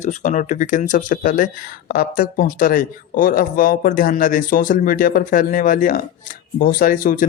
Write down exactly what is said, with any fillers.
उसका नोटिफिकेशन सबसे पहले आप तक पहुंचता रहे और अफवाहों पर ध्यान न दें। सोशल मीडिया पर फैलने वाली बहुत सारी सूचना